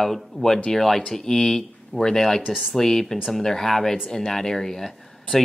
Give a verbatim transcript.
what deer like to eat, where they like to sleep, and some of their habits in that area.